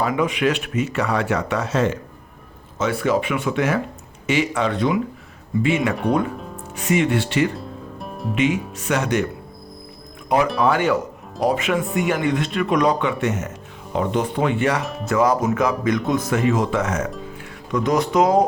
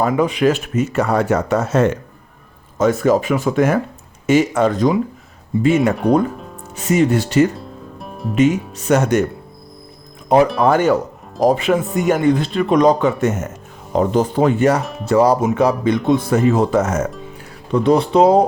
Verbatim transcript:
पांडव श्रेष्ठ भी कहा जाता है। और इसके ऑप्शंस होते हैं ए अर्जुन, बी नकुल, सी युधिष्ठिर, डी सहदेव। और आर्य ऑप्शन सी यानी युधिष्ठिर को लॉक करते हैं। और दोस्तों यह जवाब उनका बिल्कुल सही होता है। तो दोस्तों